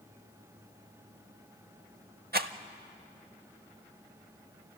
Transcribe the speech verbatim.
(no speech)